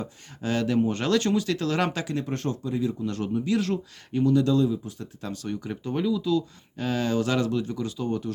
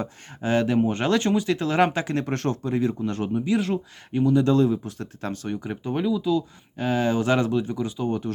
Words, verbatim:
де може. Але чомусь цей Telegram так і не пройшов перевірку на жодну біржу, йому не дали випустити там свою криптовалюту, зараз будуть використовувати